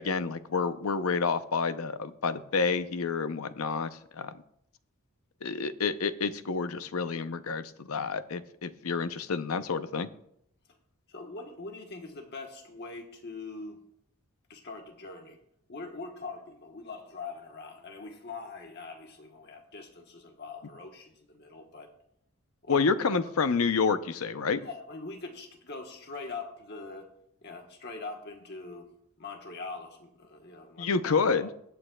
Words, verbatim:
again, like, we're we're right off by the by the bay here and whatnot. Um, it, it, it's gorgeous, really, in regards to that. If if you're interested in that sort of thing. So, what what do you think is the best way to to start the journey? We're we're car people. We love driving around. I mean, we fly obviously when we have distances involved or oceans in the middle, but. Well, you're coming from New York, you say, right? Yeah, I mean, we could st go straight up the, yeah, straight up into Montreal. Uh, you know, Montreal. You could.